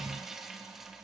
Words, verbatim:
(no speech)